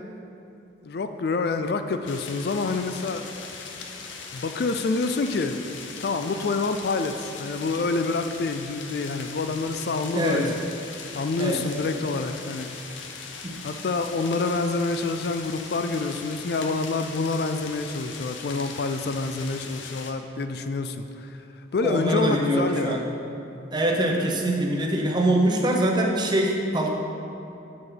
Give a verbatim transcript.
rock, yani rock yapıyorsunuz ama hani mesela bakıyorsun diyorsun ki tamam bu Twenty One Pilots, yani bu öyle bir rock değil, değil. Hani bu adamların sound'u evet. Anlıyorsun evet. Direkt olarak. Yani. Hatta onlara benzemeye çalışan gruplar görüyorsun. Diyorsun ya bu adamlar buna benzemeye çalışıyorlar, Twenty One Pilots'a benzemeye çalışıyorlar diye düşünüyorsun. Böyle onları önce olmak güzel yani. Evet evet kesinlikle millete ilham olmuşlar zaten şey